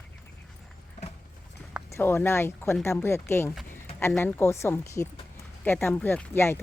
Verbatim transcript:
โชว์หน่อยคนทำเผือกเก่งอันนั้นโกสมคิดแกทำเผือกใหญ่